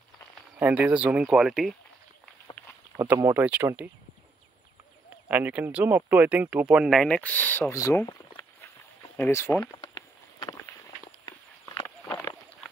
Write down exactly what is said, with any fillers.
and this is the zooming quality of the Moto H twenty, and you can zoom up to I think two point nine x of zoom in this phone.